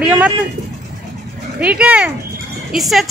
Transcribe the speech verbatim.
मत, ठीक है। इससे